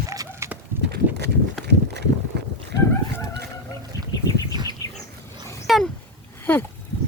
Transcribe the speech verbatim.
Yan.